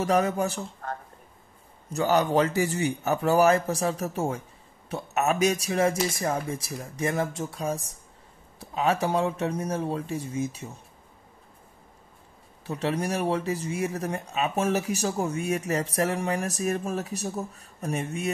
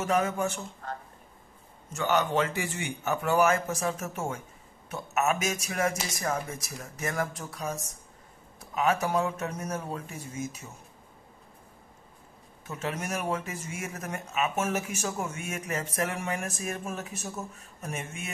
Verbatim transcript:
આવે પાછો જો આ વોલ્ટેજ વી આ પ્રવાહ પસાર થતો હોય તો આ બે છેડા જે છે આ બે છેડા ધ્યાન આપજો ખાસ તો આ તમારો ટર્મિનલ વોલ્ટેજ વી થયો તો ટર્મિનલ વોલ્ટેજ વી એટલે તમે આ પણ લખી શકો વી એટલે એપ્સિલોન માઇનસ એ પણ લખી શકો અને વી